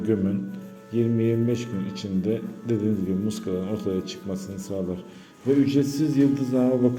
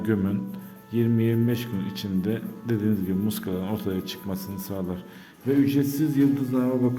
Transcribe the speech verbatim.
gömün. yirmi yirmi beş gün içinde dediğiniz gibi muskaların ortaya çıkmasını sağlar. Ve ücretsiz yıldızlama bakım